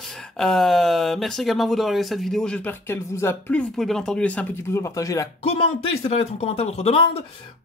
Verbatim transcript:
Euh, merci également à vous d'avoir regardé cette vidéo. J'espère qu'elle vous a plu. Vous pouvez bien entendu laisser un petit pouce bleu, partager, la commenter. N'hésitez pas à mettre en commentaire votre demande.